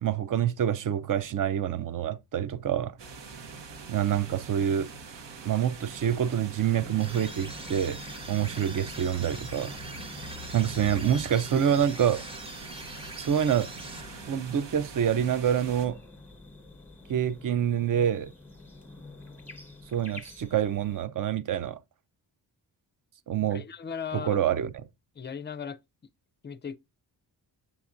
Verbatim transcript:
まあ、他の人が紹介しないようなものをやったりとか、いやなんかそういう、まあ、もっと知ることで人脈も増えていって、面白いゲスト呼んだりとか、なんかそれ、もしかしてそれはなんか、そういうような、ポッドキャストやりながらの経験で、そういうのは培えるものなのかなみたいな思うやりながところら、はあるよね。やりながら決めて